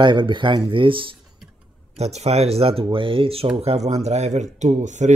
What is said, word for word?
driver behind this that fires that way, so we have one driver, two, three